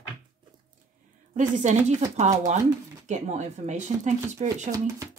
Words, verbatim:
What is this energy for pile one? Get more information. Thank you, Spirit. Show me.